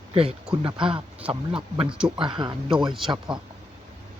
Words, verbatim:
เกรดคุณภาพสำหรับบรรจุอาหารโดยเฉพาะ